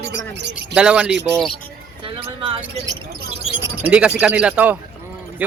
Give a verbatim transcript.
dalawang libo. Hindi kasi kanila to.